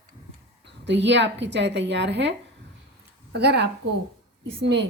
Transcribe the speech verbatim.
तो ये आपकी चाय तैयार है। अगर आपको इसमें